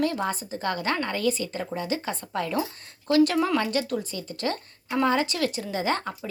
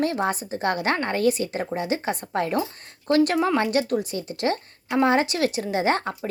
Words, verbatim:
வாசத்துக்காக தான், நிறைய சேர்த்துடக்கூடாது, கசப்பாயிடும். கொஞ்சமாக மஞ்சத்தூள் சேர்த்துட்டு நம்ம அரைச்சி வச்சுருந்ததை அப்படி